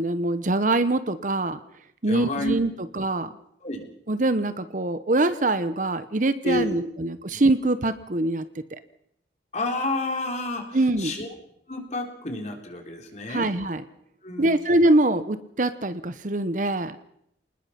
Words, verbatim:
でもじゃがいもとか、人じゃがいも参とか、はい。もう全部なんかこう、お野菜が入れてあるんでえ。すよね。こう真空パックになってて。ああ、真うん。空パックになってるわけですね。はいはい。で、それうん。でもう売ってあったりとかするんで